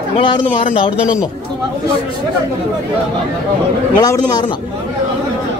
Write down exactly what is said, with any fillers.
നിങ്ങളവിടുന്ന് മാറണ്ട, അവിടെ തന്നെ ഒന്നോ, നിങ്ങളവിടുന്ന് മാറണ്ട.